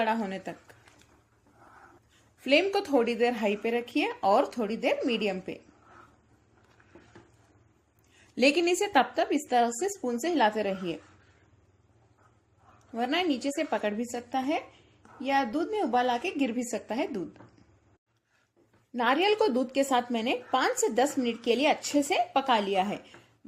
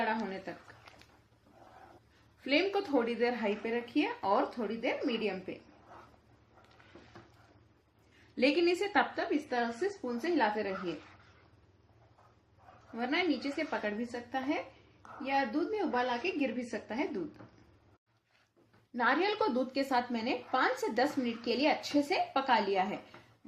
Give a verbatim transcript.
बड़ा होने तक। फ्लेम को थोड़ी देर हाई पे रखिए और थोड़ी देर मीडियम पे, लेकिन इसे तब तक इस तरह से स्पून से हिलाते रहिए, वरना नीचे से पकड़ भी सकता है या दूध में उबाल आके गिर भी सकता है दूध। नारियल को दूध के साथ मैंने पाँच से दस मिनट के लिए अच्छे से पका लिया है।